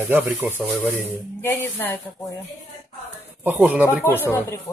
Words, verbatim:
Да, абрикосовое варенье. Я не знаю какое. Похоже на абрикосовое.